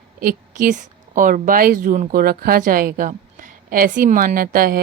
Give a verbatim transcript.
इक्कीस और बाईस जून को रखा जाएगा। ऐसी मान्यता है